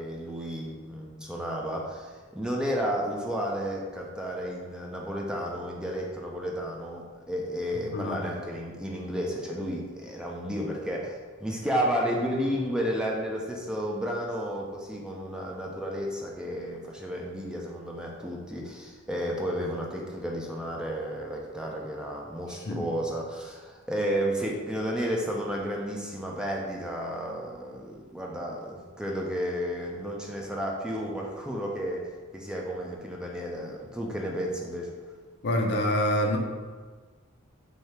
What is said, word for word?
lui suonava, non era usuale cantare in napoletano, in dialetto napoletano e, e parlare anche in, in inglese, cioè lui era un dio perché mischiava le due lingue nella, nello stesso brano così con una naturalezza che faceva invidia secondo me a tutti, e poi aveva una tecnica di suonare la chitarra che era mostruosa. Eh, sì, Pino Daniele è stata una grandissima perdita, guarda, credo che non ce ne sarà più qualcuno che, che sia come Pino Daniele. Tu che ne pensi invece? Guarda,